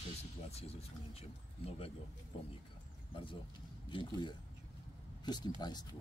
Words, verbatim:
tę sytuację z odsłonięciem nowego pomnika. Bardzo dziękuję wszystkim Państwu